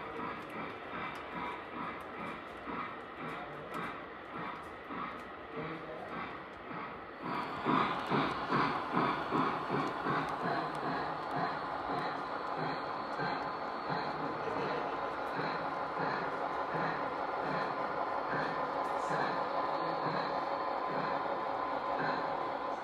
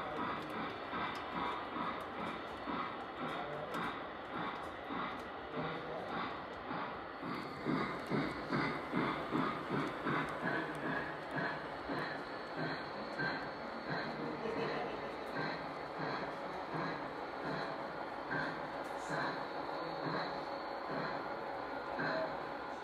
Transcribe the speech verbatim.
(no speech)